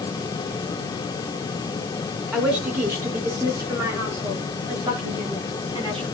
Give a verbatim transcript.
I wish De Guiche to be dismissed from my household as Buckingham, and I shall